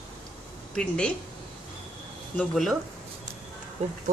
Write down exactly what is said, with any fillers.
పిండి, నువ్వులు, ఉప్పు,